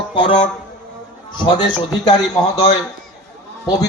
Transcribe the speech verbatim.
করণ স্বদেশ অধিকারী মহোদয় পবিত্র